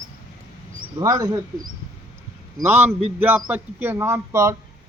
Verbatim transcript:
घर हेतु नाम विद्यापति के नाम पर